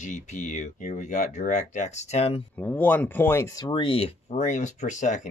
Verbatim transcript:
G P U. Here we got DirectX ten, one point three frames per second.